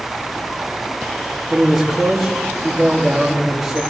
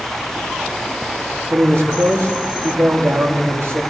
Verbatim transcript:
When he was close, he fell down and was sick